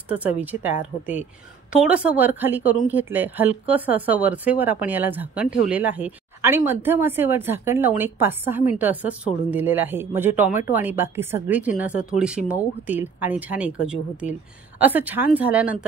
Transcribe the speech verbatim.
मस्त चवीची तयार होते। थोडंसं वर खाली करून घेतलंय, हलकंसं असं वरचेवर आपण याला झाकण ठेवलेलं आहे आणि मध्यम आचेवर झाकण लावून एक पाच सहा मिनिटं असंच सोडून दिलेलं आहे, म्हणजे टोमॅटो आणि बाकी सगळी जिन्नस थोडीशी मऊ होतील आणि छान एकजीव होतील। असं छान झाल्यानंतर